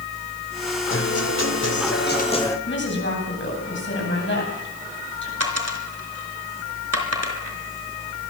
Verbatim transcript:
Missus Rockerbilt will sit at my left.